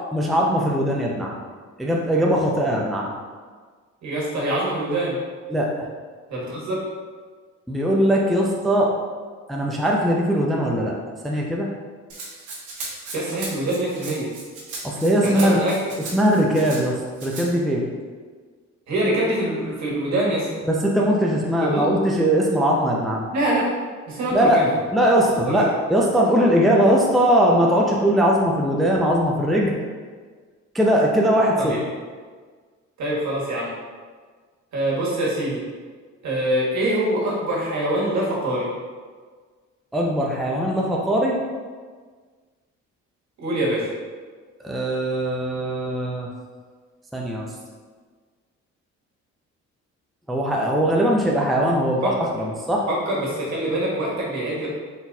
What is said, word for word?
مش عظمه في الودان يا ابن عم. اجابه اجابه خاطئه يا ابن عم. يا اسطى هي عظمه في الودان. لا. انت بتهزر؟ بيقول لك يا اسطى انا مش عارف هي دي في الودان ولا لا. ثانيه كده يا اسطى هي في الودان مية في المية. اصل هي اسمها اسمها الركاب يا اسطى. الركاب دي فين؟ هي الركاب دي في في الودان يا اسطى. بس انت ما قلتش اسمها، ما قلتش اسم العظمه يا ابن عم. لا لا لا لا لا يا اسطى، لا يا اسطى نقول الاجابه يا اسطى، ما تقعدش تقول لي عظمه في الودان عظمه في الرجل. كده كده واحد صفر. طيب خلاص يا عم. آه بص يا سيدي، آه ايه هو اكبر حيوان لا فقاري؟ اكبر حيوان لا فقاري؟ قول يا باشا. آه... ثانيه يا اسطى. هو ح... هو غالبا مش هيبقى حيوان، هو بيبقى حشره مش صح؟ فكر بس خلي بالك وقتك بيعد.